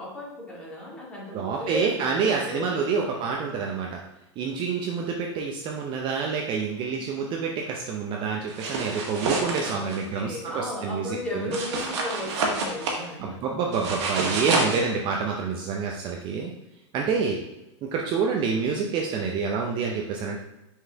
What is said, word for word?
ఫ్లాపే. కానీ ఆ సినిమాలోది ఒక పాటుంటదనమాట. ఇంచుమించు ముద్దు పెట్టే ఇష్టమున్నదా? లేక ఎంగిలించి ముద్దు పెట్టే కష్టమున్నదా? అని చెప్పేసని అదొక ఊపుండే సాంగండి. డ్రమ్స్‌తోకొస్తది ఓకే. మ్యూజిక్కు. అదొక మ్యూజిక్‌లా వస్తుందది. ఆ! అబ్బబ్బబ్బబ్బబ్బా! ఏముండేదండి పాట మాత్రం నిజంగా అస్సలకి. అంటే ఇక్కడ చూడండి మ్యూజిక్ టేస్ట్ అనేది ఎలా ఉంది అని చెప్పేసని.